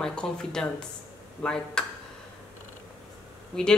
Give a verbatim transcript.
my confidence. Like we didn't